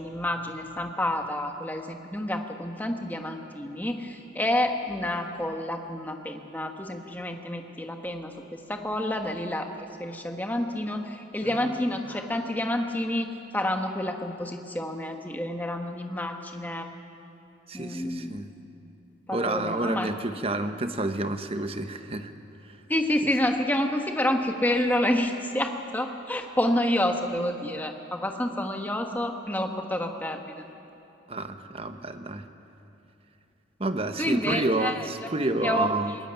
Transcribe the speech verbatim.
L'immagine stampata, quella ad esempio di un gatto con tanti diamantini, è una colla con una penna. Tu semplicemente metti la penna su questa colla, da lì la trasferisci al diamantino e il diamantino, cioè tanti diamantini faranno quella composizione, ti renderanno un'immagine. Sì, mm, sì, sì. Ora, ora mi è più chiaro, non pensavo si chiamasse così. Sì, sì, sì, no, si chiama così, però anche quello l'ho iniziato. Un po' noioso, devo dire, abbastanza noioso, non l'ho portato a termine. Ah, vabbè, dai. Vabbè, Tu sì, pure io, invece pure ti io occupi